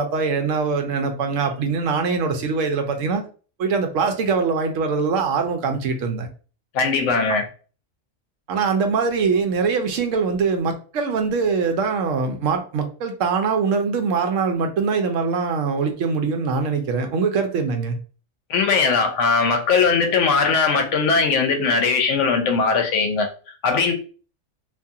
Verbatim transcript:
பார்த்தா என்ன நெனைப்பாங்க அப்படின்னு நானே என்னோட சிறு வயதில பார்த்தீங்கன்னா, போயிட்டு அந்த பிளாஸ்டிக் கவர்ல வாங்கிட்டு வரதுல தான் ஆர்வம் காமிச்சுக்கிட்டு இருந்தேன். கண்டிப்பாங்க. ஆனா, அந்த மாதிரி நெறைய விஷயங்கள் வந்து மக்கள் வந்து தான் மக் மக்கள் தானா உணர்ந்து மாறுனால் மட்டும் தான் இந்த மாரிலாம் ஒழிக்க முடியும்னு நான் நெனைக்கிறேன். உங்க கருத்து என்னங்க? உண்மைதான். அ மக்கள் வந்துட்டு மாறுனா மட்டும் தான் இங்க வந்துட்டு நெறைய விஷயங்கள் வந்துட்டு மாற செய்யுங்க. அப்படின்னு